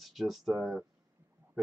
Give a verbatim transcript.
It's just uh,